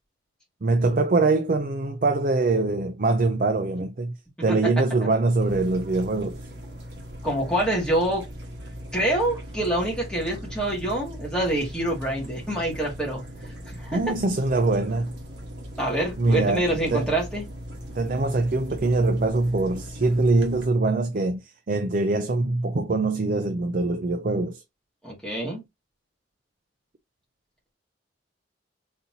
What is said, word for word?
Me topé por ahí con un par de, más de un par, obviamente, de leyendas urbanas sobre los videojuegos. Como cuáles, yo creo que la única que había escuchado yo es la de Herobrine de Minecraft, pero Ah, esa es una buena. a ver, cuéntame de Mira, los que te- encontraste. tenemos aquí un pequeño repaso por siete leyendas urbanas que en teoría son poco conocidas del mundo de los videojuegos. Ok.